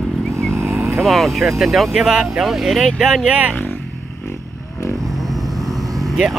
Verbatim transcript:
Come on, Tristan, don't give up. Don't. It ain't done yet. Get